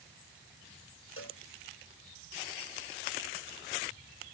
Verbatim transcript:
(no speech)